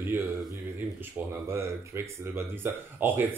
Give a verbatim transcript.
Hier, wie wir eben gesprochen haben, Quecksilber, dieser, auch jetzt